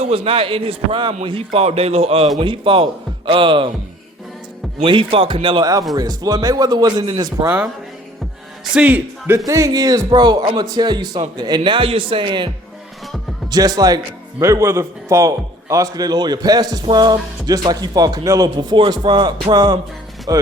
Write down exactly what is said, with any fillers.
was not in his prime when he fought De La, uh, when he fought um, when he fought Canelo Alvarez. Floyd Mayweather wasn't in his prime. See, the thing is, bro, I'm gonna tell you something. And now you're saying, just like Mayweather fought Oscar De La Hoya past his prime, just like he fought Canelo before his prime.